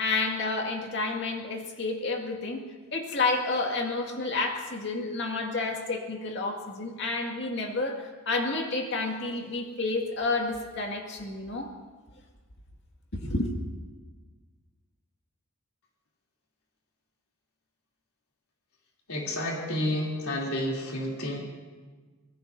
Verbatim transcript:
and uh, entertainment, escape, everything. It's like a emotional oxygen, not just technical oxygen, and we never admit it until we face a disconnection, you know. Exactly, and if you think